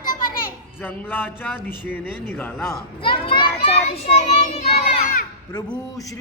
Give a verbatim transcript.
जंगलाच्या दिशेने निघाला. जंगलाच्या दिशेने निघाला. प्रभू श्री